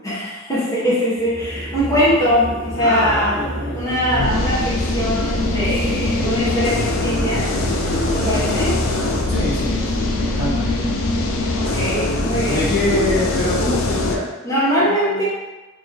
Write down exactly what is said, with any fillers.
Sí, sí, sí. Un cuento, o sea, una una ficción de una historia ficticia, ¿te parece? Sí, sí, me encanta. Okey, muy ¿De bien. qué? ¿Pero cómo sería? Normalmente